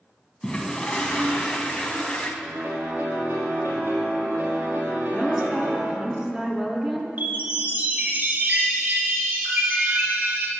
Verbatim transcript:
Missus Nightwell again?